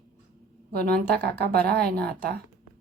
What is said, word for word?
गुणवंता काका बरा आहे ना आता?